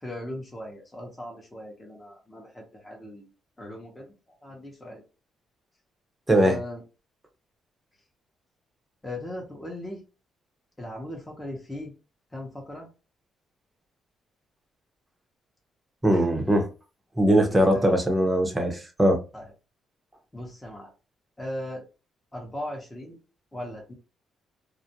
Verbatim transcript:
في العلوم شوية، سؤال صعب شوية كده، أنا أنا بحب حل العلوم وكده، هديك سؤال. تمام. آه، آه، تقدر تقول لي العمود الفقري فيه كام فقرة؟ مم. اديني اختيارات طيب عشان انا مش عارف. اه طيب بص يا معلم، آه، أربعة وعشرين ولا